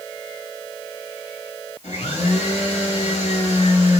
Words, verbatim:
(no speech)